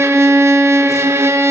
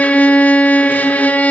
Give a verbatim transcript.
(no speech)